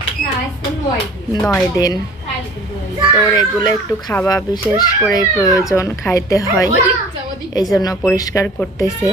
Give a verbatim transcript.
নয় দিন। তোর এগুলো একটু খাওয়া বিশেষ করে প্রয়োজন, খাইতে হয়, এই জন্য পরিষ্কার করতেছে।